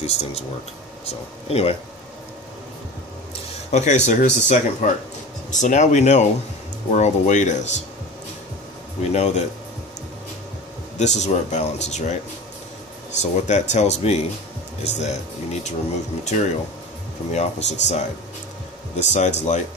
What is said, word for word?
these things work. So anyway, okay, so here's the second part. So now we know where all the weight is. We know that this is where it balances, right? So what that tells me is that you need to remove material from the opposite side. This side's light,